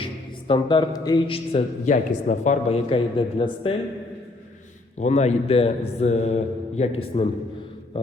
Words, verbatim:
Стандарт H – це якісна фарба, яка йде для стель. Вона йде з якісним